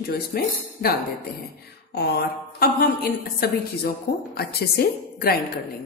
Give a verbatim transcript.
जो इसमें डाल देते हैं और अब हम इन सभी चीजों को अच्छे से ग्राइंड कर लेंगे।